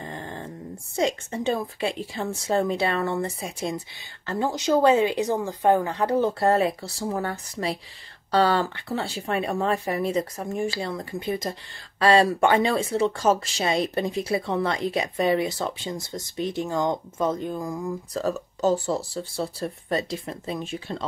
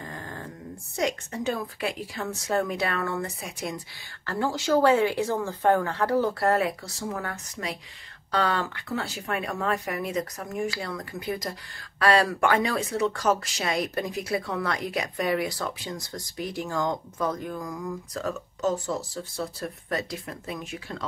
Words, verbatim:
and six. And don't forget, you can slow me down on the settings. I'm not sure whether it is on the phone. I had a look earlier because someone asked me. Um, I couldn't actually find it on my phone either because I'm usually on the computer. Um, but I know it's a little cog shape, and if you click on that, you get various options for speeding up, volume, sort of all sorts of sort of uh, different things you can